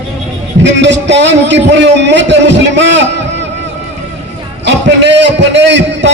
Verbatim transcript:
हिंदुस्तान की पूरी उम्मत मुस्लिमा अपने अपने